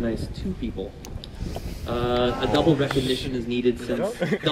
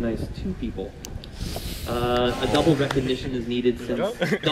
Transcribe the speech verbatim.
Nice two people. Uh, a double recognition is needed since